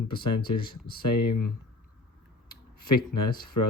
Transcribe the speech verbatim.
percentage, same thickness throughout